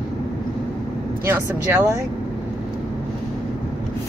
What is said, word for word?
You want some Jello?